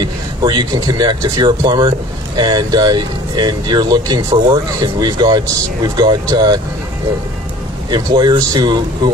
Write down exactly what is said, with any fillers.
where you can connect if you're a plumber and uh, and you're looking for work, and we've got we've got uh, employers who who